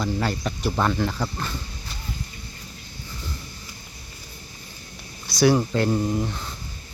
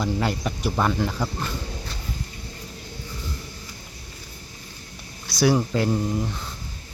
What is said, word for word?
ในปัจจุบันนะครับซึ่งเป็น